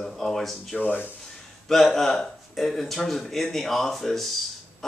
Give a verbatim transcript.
always a joy. But uh, in terms of in the office,